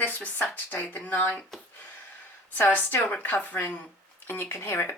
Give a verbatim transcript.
This was Saturday the ninth, so I was still recovering, and you can hear it a